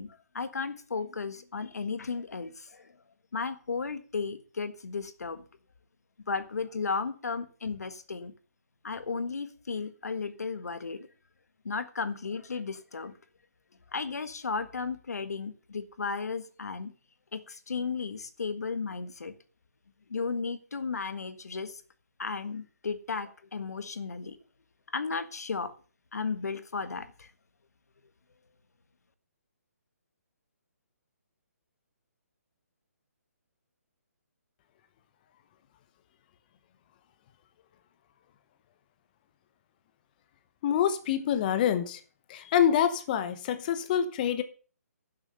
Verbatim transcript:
I can't focus on anything else. My whole day gets disturbed. But with long term investing, I only feel a little worried, not completely disturbed. I guess short term trading requires an extremely stable mindset. You need to manage risk and detach emotionally. I'm not sure I'm built for that. Most people aren't. And that's why successful traders